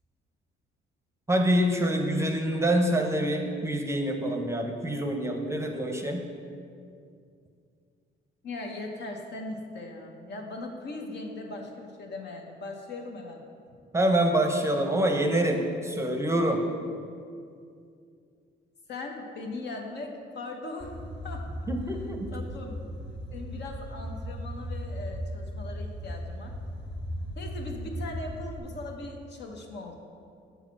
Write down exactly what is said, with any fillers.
Hadi şöyle güzelinden senle bir quiz game yapalım ya. Bir quiz oynayalım. Ne dedin o işe? Ya yeter sen iste ya. Ya bana quiz game'de başka bir şey deme yani. Başlıyorum hemen. Hemen başlayalım ama yenerim. Söylüyorum. Sen beni yenmek pardon. Tatlım. Senin biraz antrenmana ve e, çalışmalara ihtiyacın var. Neyse biz bir tane yapalım. Bu sana bir çalışma oldu.